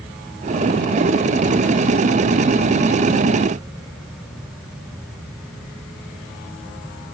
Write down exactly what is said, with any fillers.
(no speech)